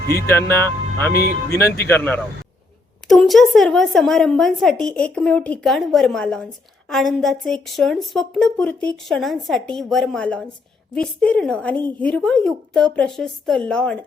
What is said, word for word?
ही त्यांना आम्ही विनंती करणार आहोत. तुमच्या सर्व समारंभांसाठी एकमेव ठिकाण वर्मा लॉन्स. आनंदाचे क्षण, स्वप्नपूर्ती क्षणांसाठी वर्मा लॉन्स. विस्तीर्ण आणि हिरवळयुक्त प्रशस्त लॉन